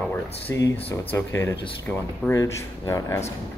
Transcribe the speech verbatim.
We're at sea, so it's okay to just go on the bridge without asking